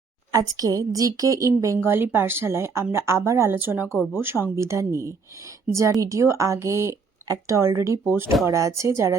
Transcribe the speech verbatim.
আজকে GK in Bengali পাঠশালায় আমরা আবার আলোচনা করব সংবিধান নিয়ে, যার ভিডিও আগে একটা অলরেডি পোস্ট করা আছে। যারা